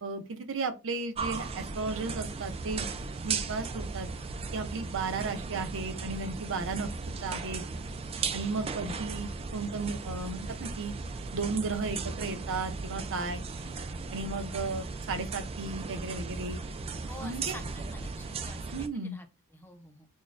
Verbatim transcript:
अ, कितीतरी आपले जे ॲस्ट्रोलॉजर्स असतात ते विश्वास ठेवतात, की आपली बारा राशी आहेत आणि त्यांची बारा नक्षत्र आहेत आणि मग कधी कोणतं मी अ, म्हणतात ना, की दोन ग्रह एकत्र येतात किंवा काय आणि मग अ, साडेसाती वगैरे, वगैरे. हो, असं म्हणजे सांगतात बरेचसे असं काहीतरी हं. राहतं ते. हो, हो, हो.